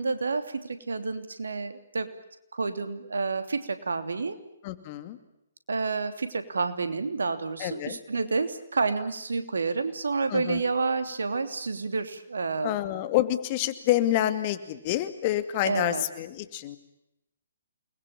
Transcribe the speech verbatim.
Da filtre kağıdın içine dök koyduğum, eee, filtre kahveyi, Hı hı. eee, filtre kahvenin daha doğrusu Evet. üstüne de s kaynamış suyu koyarım. Sonra Hı böyle hı. yavaş yavaş süzülür. Eee Ha, o bir çeşit demlenme gibi, eee, kaynar suyun Evet. için